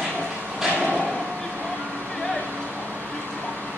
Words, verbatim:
(no speech)